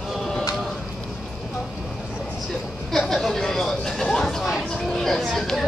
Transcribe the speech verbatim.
谢谢。